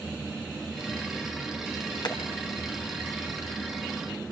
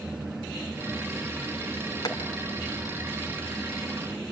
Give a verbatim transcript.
(no speech)